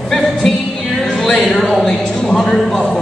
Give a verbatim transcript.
fifteen years later, only two hundred buffalo